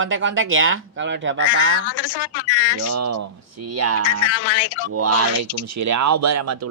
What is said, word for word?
Kontak-kontak ya, kalau ada apa-apa. Yo, siap. Assalamualaikum. Waalaikumsalam warahmatullahi